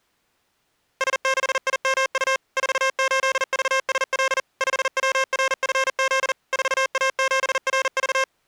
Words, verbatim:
(no speech)